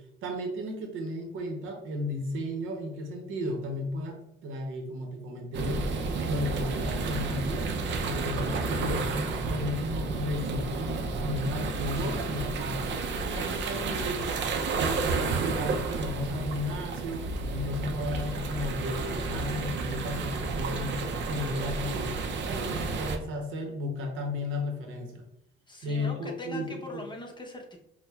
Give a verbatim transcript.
También tienes que tener en cuenta el diseño, ¿en qué sentido? También puedas traer, como te comenté, puedes colocar textiles, puedes colocar textiles, por ejemplo, resinosos, algunas colores, buscar también la referencia Sí, de ¿no? Que tu tengan que por lo público. menos que certificar